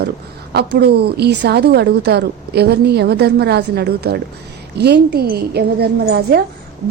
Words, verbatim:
అప్పుడు ఈ సాధువు అడుగుతారు, ఎవరిని? యమధర్మరాజుని అడుగుతాడు. ఏంటి యమధర్మరాజా,